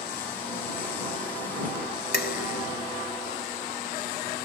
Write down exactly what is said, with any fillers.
(no speech)